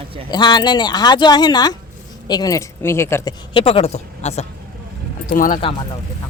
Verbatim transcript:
हां नाही नाही हा जो आहे ना एक मिनिट मी हे करते हे पकडतो असं तुम्हाला कामाला लावते.